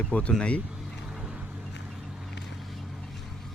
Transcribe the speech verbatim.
పోతున్నాయి.